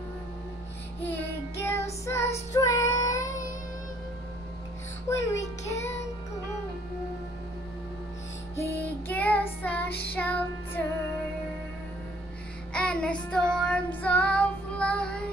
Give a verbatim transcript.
He gives us strength when we can't go home. He gives us shelter and the storms of life.